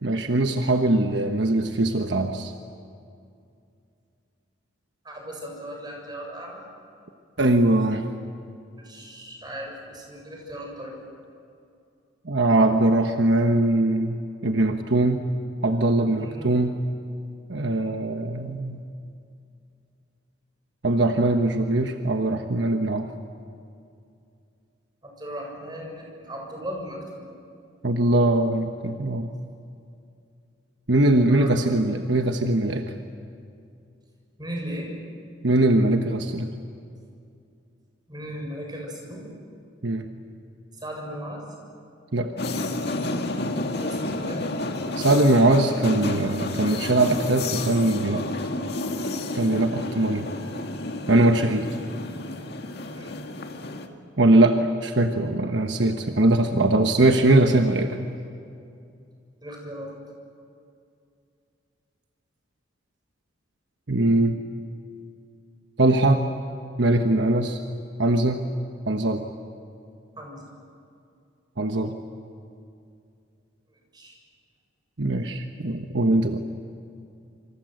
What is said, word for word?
ماشي، مين الصحاب اللي نزلت فيه صورة عبس؟ عبس وتولى اختيارات أعلى. ايوه. مش عارف، بس اديني اختيارات طيب. عبد الرحمن ابن مكتوم، عبد الله بن مكتوم، آه، عبد الرحمن بن جبير، عبد الرحمن بن عوف. عبد الرحمن عبد الله بن مكتوم. عبد الله بن مكتوم آه. مين ال... مين دورك. غسيل الملائكة؟ مين غسيل الملائكة؟ مين اللي إيه؟ مين الملائكة غسلته؟ مين اللي الملائكة غسلوه؟ مم. سعد بن معاذ. لا. أنس بن مالك. سعد بن معاذ كان كان متشال على الأكتاف وكان بيلقى كان بيلقى طوبة مع إنه مات شهيد. ولا لأ، مش فاكر والله، أنا نسيت، كان دخل في بعضها، بس ماشي، مين غسيل الملائكة؟ اديني اختيارات. مم. طلحة، مالك بن أنس، حمزة، حنظلة. حمزة. حنظلة. ماشي. ماشي، قول أنت بقى.